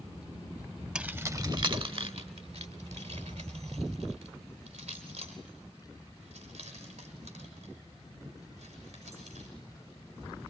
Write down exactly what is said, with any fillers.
(no speech)